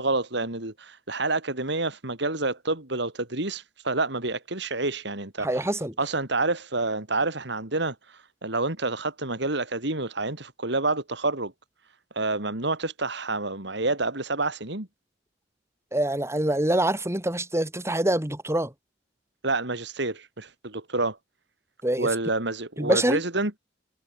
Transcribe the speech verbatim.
غلط، لان الحياه الاكاديميه في مجال زي الطب لو تدريس فلا ما بياكلش عيش. يعني انت حقيقي حصل. اصلا انت عارف انت عارف احنا عندنا لو انت دخلت مجال الاكاديمي وتعينت في الكليه بعد التخرج آه، ممنوع تفتح عياده قبل سبع سنين. انا انا اللي انا عارفه ان انت مش تفتح عياده بالدكتوراه لا الماجستير مش الدكتوراه. في في والمز... البشري. والريزيدنت